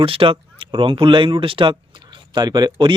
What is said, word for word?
root stock, Rangpur line root stock, তারপরে